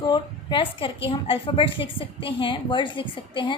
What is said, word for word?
को प्रेस करके हम अल्फ़ाबेट्स लिख सकते हैं, वर्ड्स लिख सकते हैं।